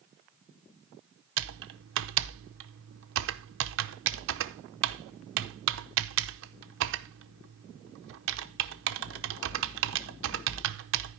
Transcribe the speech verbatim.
(no speech)